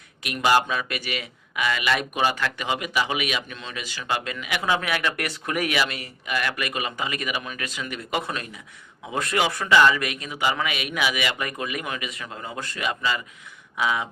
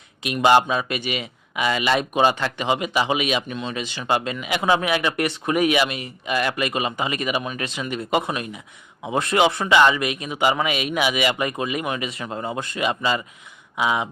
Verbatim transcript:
কিংবা আপনার পেজে লাইভ করা থাকতে হবে, তাহলেই আপনি মনিটাইজেশন পাবেন। এখন আপনি একটা পেজ খুলেই আমি অ্যাপ্লাই করলাম, তাহলে কি তারা মনিটাইজেশন দেবে? কখনোই না। অবশ্যই অপশনটা আসবেই, কিন্তু তার মানে এই না যে অ্যাপ্লাই করলেই মনিটাইজেশন পাবেন। অবশ্যই আপনার